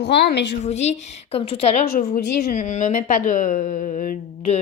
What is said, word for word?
courant, mais je vous dis, comme tout à l'heure, je vous dis, je ne me mets pas de, de